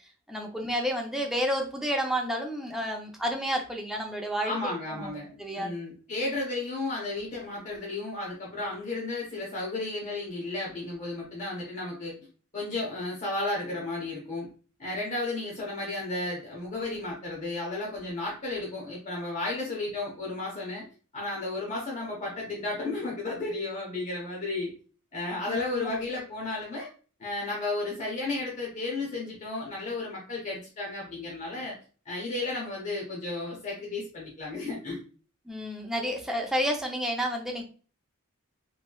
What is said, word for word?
நமக்கு உண்மையாவே வந்து வேற ஒரு புது இடமா இருந்தாலும் அ அருமையா இருக்கும் இல்லைங்களா? நம்மளுடைய ஆமாங்க, வாழ்க்கைக்கு ஆமாங்க. உதவியா ம் இருக்கும். தேடுறதையும், அந்த வீட்ட மாத்துறதுலயும், அதுக்கப்புறம் அங்கிருந்த சில சௌகரியங்கள் இங்க இல்ல அப்படிங்கும்போது மட்டும் தான் வந்துட்டு நமக்கு கொஞ்சம் அ சவாலா இருக்கிற மாரி இருக்கும். அ இரண்டாவது நீங்க சொன்ன மாரி அந்த முகவரி மாத்துறது, அதெல்லாம் கொஞ்சம் நாட்கள் எடுக்கும். இப்ப நம்ம வாயில சொல்லிட்டோம் ஒரு மாசம்னு. ஆனா அந்த ஒரு மாசம் நம்ம பட்ட திண்டாட்டம் நமக்கு தான் தெரியும் அப்படிங்கிற மாதிரி, அ அதெல்லாம் ஒரு கண்டிப்பா. வகையில போனாலுமே, அ நம்ம ஒரு சரியான இடத்த தேர்வு செஞ்சுட்டோம், நல்ல ஒரு மக்கள் கிடைச்சுட்டாங்க அப்படிங்கிறனால, அ இதையெல்லாம் நம்ம வந்து கொஞ்சம் சாக்ரிஃபைஸ் பண்ணிக்கலாங்க. ம். நெறைய ச சரியா சொன்னீங்க. ஏன்னா வந்து நீங்க